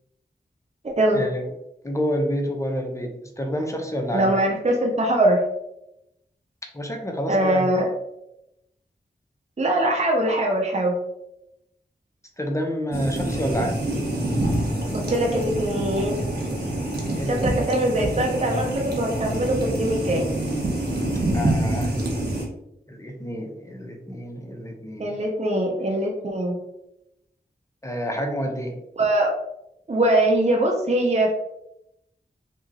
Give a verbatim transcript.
يلا. يعني جوه البيت وبره البيت، استخدام شخصي ولا لو عام؟ معرفتش تحاول. وشكلي خلاص كده هجيب. آه. لا لا، حاول حاول حاول. استخدام آه، شخصي ولا عام؟ قلت لك الاثنين. شكلك هتعمل زي السؤال بتاع المرة اللي فاتت وهتعمله في الجيم التاني. آه. الاثنين الاثنين الاثنين. الاثنين الاثنين. آه حجمه قد ايه؟ و... وهي بص هي